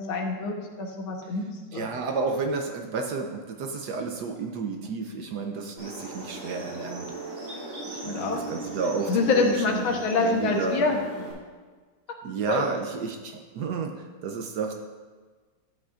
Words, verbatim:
sein wird, dass so was genutzt wird. Ja, aber auch wenn das äh, weißt du, das ist ja alles so intuitiv. Ich meine, das lässt sich nicht schwer erlernen. Ich meine, das kannst du da auch Wisst ihr, dass ich manchmal schneller sind als wir? Ja, ich ich hm, das ist das